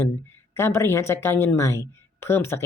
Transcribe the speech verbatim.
การบริหารจัดการเงินใหม่เพิ่มศัก